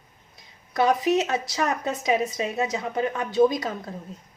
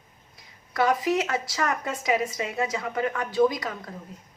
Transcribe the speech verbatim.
काफ़ी अच्छा आपका स्टेटस रहेगा जहाँ पर आप जो भी काम करोगे।